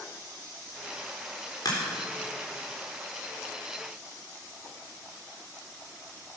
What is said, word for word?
(no speech)